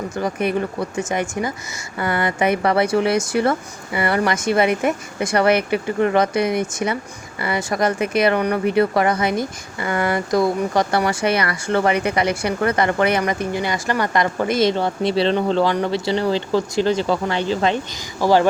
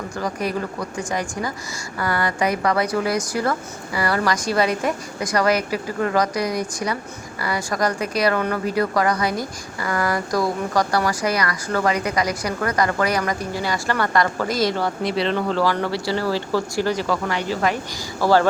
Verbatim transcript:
পক্ষে এগুলো করতে চাইছি না, তাই বাবাই চলে এসেছিলো ওর মাসি বাড়িতে। তো সবাই একটু একটু করে রথ টেনে নিচ্ছিলাম। সকাল থেকে আর অন্য ভিডিও করা হয়নি। তো কর্তামশাই আসলো বাড়িতে কালেকশন করে, তারপরেই আমরা তিনজনে আসলাম, আর তারপরেই এই রথ নিয়ে বেরোনো হলো। অর্ণবের জন্য ওয়েট করছিল যে কখন আসবে ভাই, ও বারবার